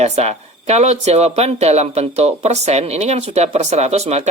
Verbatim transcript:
biasa. Kalau jawaban dalam bentuk persen, ini kan sudah per seratus, maka